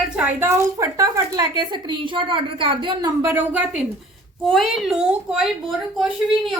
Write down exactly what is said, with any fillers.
ਚਾਹੀਦਾ ਉਹ ਫਟਾਫਟ ਲੈ ਕੇ ਸਕਰੀਨਸ਼ਾਟ ਆਰਡਰ ਕਰ ਦਿਓ। ਨੰਬਰ ਰਹੂਗਾ ਤਿੰਨ। ਕੋਈ ਲੂ ਕੋਈ ਬੁਰ ਕੁਛ ਵੀ ਨਹੀਂ